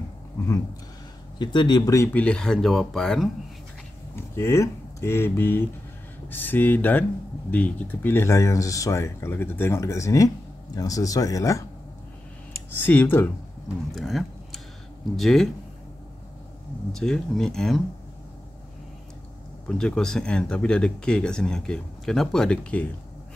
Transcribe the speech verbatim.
Kita diberi pilihan jawapan, okey, A, B, C dan D. Kita pilihlah yang sesuai. Kalau kita tengok dekat sini, yang sesuai ialah C, betul? Hmm, tengok ya. J, J ni M, punca kosen N, tapi dia ada K kat sini. Okey, kenapa ada K?